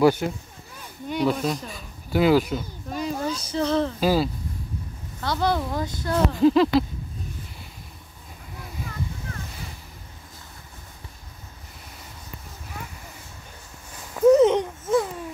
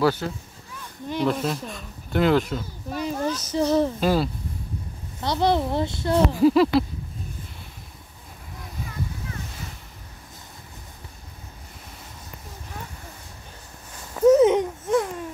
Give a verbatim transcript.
বসো বসো তুমি বসো তুমি বসো হুম বাবা বসো